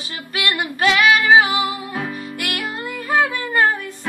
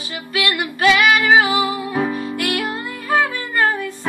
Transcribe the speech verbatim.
Up in the bedroom, the only heaven that we